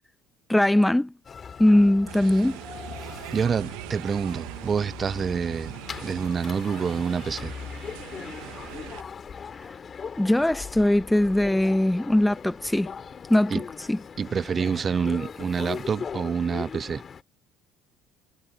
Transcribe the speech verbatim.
Rayman, mm, también. Y ahora te pregunto, vos estás de, desde una notebook o de una P C. Yo estoy desde un laptop, sí. ¿Y, Notebook, sí. y preferís usar un- una laptop o una P C?